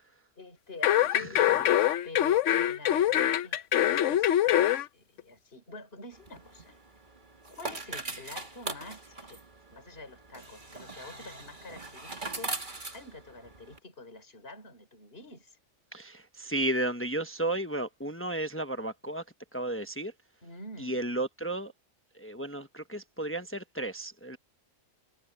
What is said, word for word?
Este, así, pero, así. Bueno, decime una cosa. ¿Cuál es el plato más, más allá de los tacos, pero que a vos te parece más característico? ¿Hay un plato característico de la ciudad donde tú vivís? Sí, de donde yo soy, bueno, uno es la barbacoa que te acabo de decir, y Mm, el otro, eh, bueno, creo que es- podrían ser tres. El